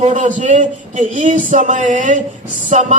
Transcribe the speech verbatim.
છે કે એ સમયે સમાજ